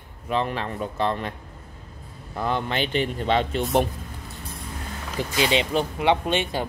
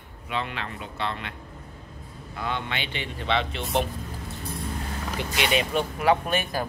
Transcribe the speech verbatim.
ron nòng đồ còn nè. Đó, máy trên thì bao chu bung cực kỳ đẹp luôn, lóc liếc là